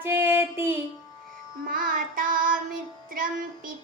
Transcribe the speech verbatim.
చేతి మాతా మిత్రం పిత